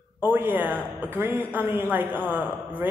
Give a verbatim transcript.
Oh yeah, green, I mean like uh red.